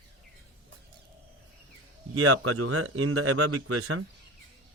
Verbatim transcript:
ये आपका जो है इन द अबव इक्वेशन